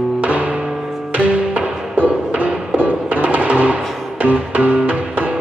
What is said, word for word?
(no speech)